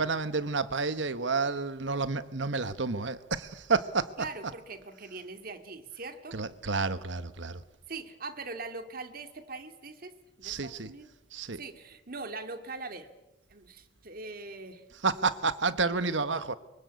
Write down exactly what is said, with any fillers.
van a vender una paella, igual no, la, no me la tomo, ¿eh? Claro, porque, porque vienes de allí, ¿cierto? Cla claro, claro, claro. Sí, ah, pero la local de este país, ¿dices? Sí, sí, sí. Sí, no, la local, a ver. Eh... Te has venido abajo.